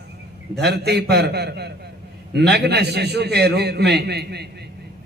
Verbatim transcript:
धरती पर नग्न शिशु के रूप में